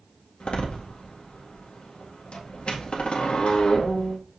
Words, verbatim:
(no speech)